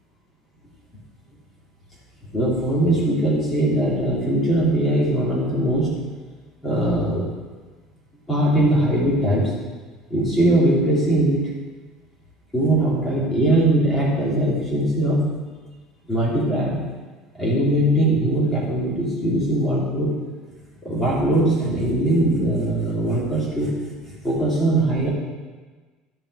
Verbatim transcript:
Now, for this, we can say that uh, future of A I is one of the most uh, part in the hybrid types. Instead of replacing it, human uptime, A I will act as an efficiency of multiplier, augmenting human capabilities, reducing workload, workloads, and enabling uh, workers to focus on higher